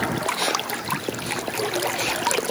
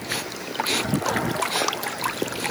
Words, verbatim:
(no speech)